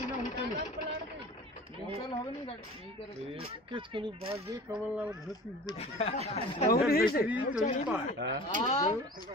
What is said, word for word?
कमललाल घर